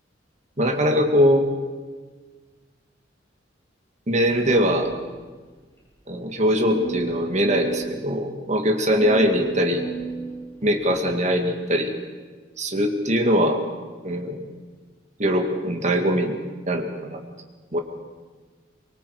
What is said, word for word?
まあ、なかなかこう、メールでは、あの表情っていうのは見えないですけど、まあ、お客さんに会いに行ったり、メーカーさんに会いに行ったりするっていうのは、うん、喜ぶ、醍醐味になるのかなと思います。